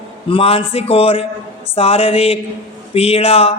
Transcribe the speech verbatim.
मानसिक और शारीरिक पीड़ा